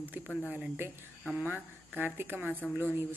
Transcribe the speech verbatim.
ముక్తి పొందాలంటే అమ్మ కార్తీక మాసంలో నీవు